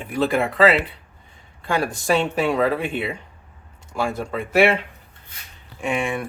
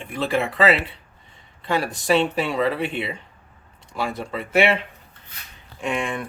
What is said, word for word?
If you look at our crank, kind of the same thing right over here. Lines up right there. And